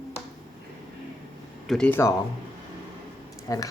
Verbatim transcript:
จุดที่สองแทน